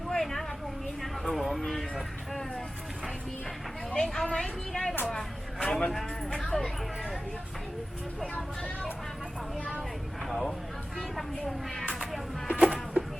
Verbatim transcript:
ด้วยนะกระทงนี้นะเขาบอกว่ามีครับเออไอพี่เล่นเอาไหมพี่ได้เปล่าอ่ะเอามันมันสุกเขาพี่ทำบุญมาเที่ยวมา